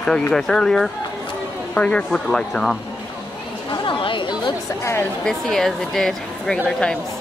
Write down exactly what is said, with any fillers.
Showed you guys earlier. Right here with the lights on. I'm gonna lie, it looks as busy as it did regular times.